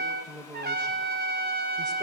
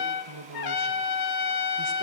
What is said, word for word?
liberation. He